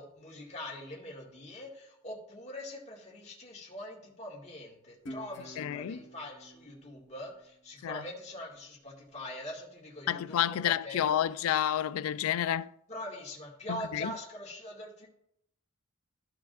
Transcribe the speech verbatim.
musicali, le melodie, oppure se preferisci suoni tipo ambiente. Trovi sempre dei file su YouTube, sicuramente sono anche su Spotify. Adesso ti dico, ma tipo anche della pioggia o robe del genere? Bravissima, pioggia, okay. Scroscio del fiume.